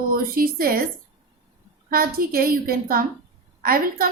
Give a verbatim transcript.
So she says, "Ha, theek hai, you can come. I will come